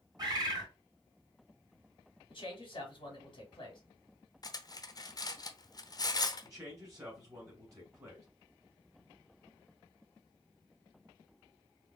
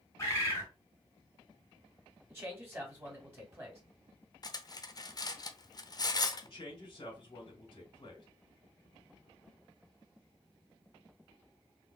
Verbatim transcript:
The change itself is one that will take place. The change itself is one that will take place.